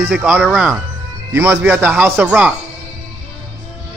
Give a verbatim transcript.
music all around. You must be at the House of Rock.